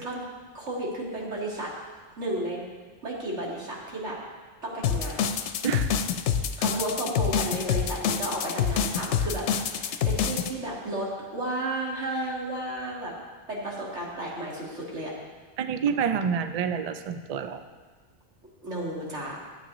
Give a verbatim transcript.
แล้วโควิดคือเป็นบริษัทหนึ่งในไม่กี่บริษัทที่แบบต้องการงานทำตัวตรงๆกันในบริษัทนี้ก็ออกไปทำงานทำคือแบบเป็นที่ที่แบบรถว่างห้างว่างแบบเป็นประสบการณ์แปลกใหม่สุดๆเลยอันนี้พี่ไปทำงานเรื่องอะไรแล้วส่วนตัวหรอโนจ้า